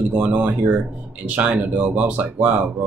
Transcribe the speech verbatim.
going on here in China though. But I was like, wow, bro.